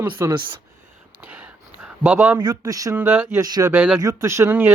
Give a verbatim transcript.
musunuz? Babam yurt dışında yaşıyor beyler. Yurt dışının